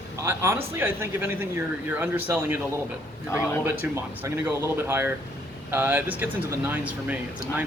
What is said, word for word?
I, honestly, I think if anything, you're you're underselling it a little bit. You're being oh, a little bit too modest. I'm going to go a little bit higher. Uh, this gets into the nines for me. It's a nine